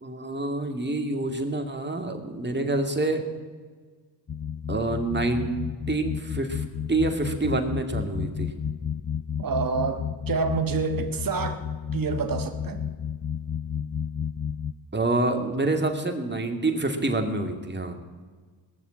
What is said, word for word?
हाँ, ये योजना मेरे ख्याल से नाइनटीन फिफ्टी या फिफ्टी वन में चालू हुई थी। आ, क्या आप मुझे एग्जैक्ट ईयर बता सकते हैं? अ, मेरे हिसाब से नाइनटीन फिफ्टी वन में हुई थी, हाँ।